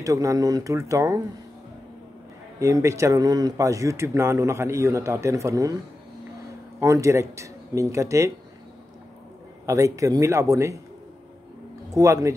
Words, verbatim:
toog naan noon tout le temps e beccano noon page YouTube na andona xan i yonata ten fa nuun en direct min kate avec mille abonnés ku waag na